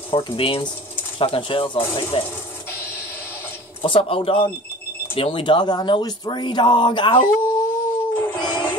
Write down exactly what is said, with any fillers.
pork and beans, shotgun shells, I'll take that. What's up, old dog? The only dog I know is three, dog. Ow!